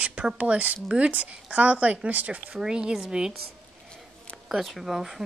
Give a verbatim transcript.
purplish boots. Kind of look like Mister Freeze boots. Goes for both.